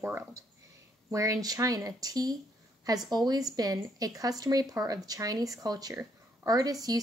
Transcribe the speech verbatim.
world, where in China, tea has always been a customary part of Chinese culture. Artists use